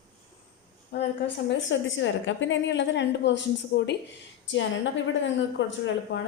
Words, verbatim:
അത് വരക്കുന്ന സമയത്ത് ശ്രദ്ധിച്ച് വരക്കുക. പിന്നെ ഇനിയുള്ളത് രണ്ട് പോർഷൻസ് കൂടി ചെയ്യാനുണ്ട്. അപ്പോൾ ഇവിടെ നിങ്ങൾക്ക് കുറച്ചുകൂടി എളുപ്പമാണ്.